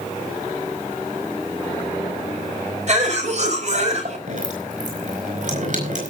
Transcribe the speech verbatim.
(no speech)